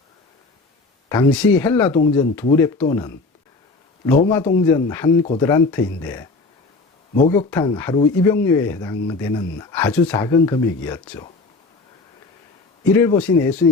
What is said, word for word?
당시 헬라 동전 두 렙도는 로마 동전 한 고드란트인데 목욕탕 하루 입용료에 해당되는 아주 작은 금액이었죠. 이를 보신 예수님